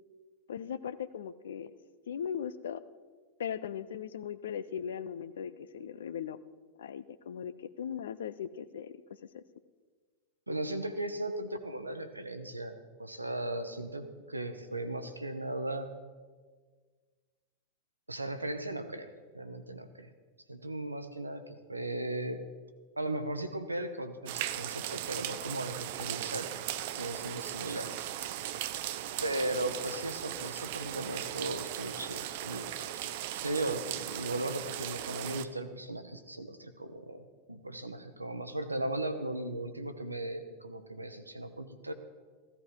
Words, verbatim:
Pues esa parte como que sí me gustó, pero también se me hizo muy predecible al momento de que se le reveló a ella, como de que tú no me vas a decir qué hacer y cosas así. O sea, siento que eso trata como una referencia, o sea, siento que fue más que nada, o sea, referencia no creo, realmente no creo. Siento más que nada que fue, a lo mejor sí copiar el concepto de la película, fue como referencia, pero pues sí, pero luego me gusta el personaje, se muestra como un personaje como más fuerte. La bala, lo último que me, como que me decepcionó un poquito